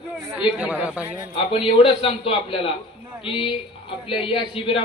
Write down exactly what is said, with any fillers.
आपण एवढंच सांगतो आपल्याला की आपल्या या शिबिरा